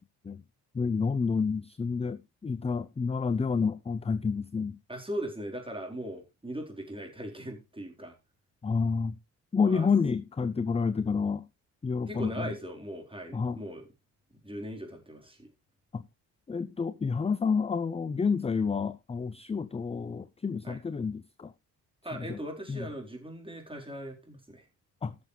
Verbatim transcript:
ロンドンに住んでいたならではの体験ですね。あ、そうですね。だからもう二度とできない体験っていうか、ああ、もう日まあ、本に帰ってこられてからは、ヨーロッ結パの方、構長いですよ。もう、はい。あ、もうじゅうねん以上経ってますし。あ、えっと、井原さん、あの、現在は、あお仕事を勤務さはい。れてるんですか？そあ、れで、えっと、私、あうん。の、自分で会社やってますね。あ、